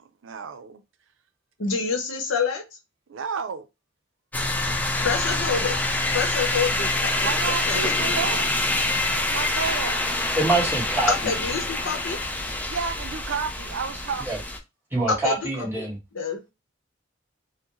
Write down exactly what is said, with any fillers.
No. Do you see select? No. Press and hold it. Press and hold it. It might say copy. Okay, do you see copy? Yeah, I can do copy. I was talking. Yeah. You want okay, copy and then... then...